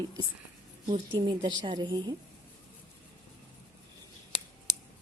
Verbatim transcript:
इस मूर्ति में दर्शा रहे हैं।